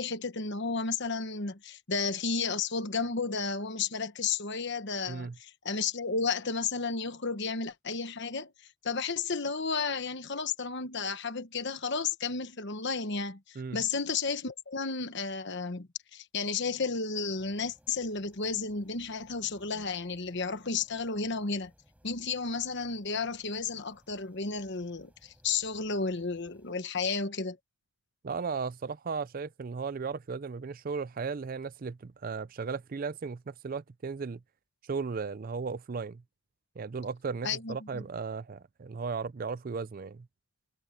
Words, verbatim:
حتة إن هو مثلا ده في أصوات جنبه، ده هو مش مركز شوية، ده مم. مش لاقي وقت مثلا يخرج يعمل أي حاجة. فبحس اللي هو يعني خلاص طالما أنت حابب كده خلاص كمل في الأونلاين يعني. مم. بس أنت شايف مثلا آه، يعني شايف الناس اللي بتوازن بين حياتها وشغلها، يعني اللي بيعرفوا يشتغلوا هنا وهنا، مين فيهم مثلا بيعرف يوازن أكتر بين ال- الشغل وال- والحياة وكده؟ لا انا الصراحه شايف ان هو اللي بيعرف يوازن ما بين الشغل والحياه اللي هي الناس اللي بتبقى شغاله فريلانسنج وفي نفس الوقت بتنزل شغل اللي هو اوفلاين. يعني دول اكتر ناس الصراحه أيوة. يبقى اللي هو يعرف بيعرفوا يوازنوا يعني.